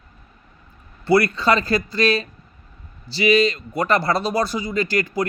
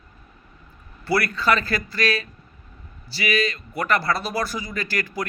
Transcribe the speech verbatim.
পরীক্ষার ক্ষেত্রে যে গোটা ভারতবর্ষ জুড়ে টেট পরীক্ষা